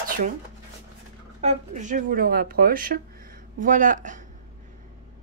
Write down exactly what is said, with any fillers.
Hop, je vous le rapproche. Voilà